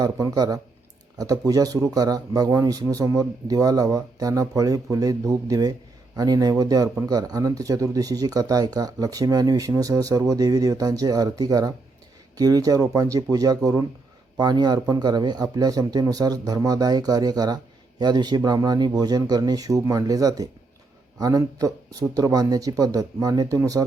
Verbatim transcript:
अर्पण करा। आता पूजा सुरू करा। भगवान विष्णूसमोर दिवा लावा, त्यांना फळे, फुले, धूप, दिवे आणि नैवेद्य अर्पण करा। अनंत चतुर्दशीची कथा ऐका। लक्ष्मी आणि विष्णूसह सर्व देवी देवतांची आरती करा। केळीच्या रोपांची पूजा करून पाणी अर्पण करावे। आपल्या क्षमतेनुसार धर्मादाय कार्य करा। या दिवशी ब्राह्मणांनी भोजन करणे शुभ मानले जाते। अनंत सूत्र बांधण्याची पद्धत। मान्यतेनुसार